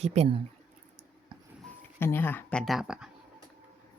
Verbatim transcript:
ที่เป็นอันนี้ค่ะแปดดาบอะ